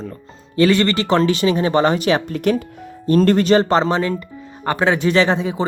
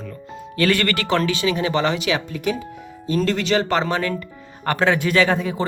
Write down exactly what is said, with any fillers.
eligibility condition এখানে বলা হয়েছে অ্যাপ্লিকেন্ট ইন্ডিভিজুয়াল পার্মানেন্ট, আপনারা যে জায়গা থেকে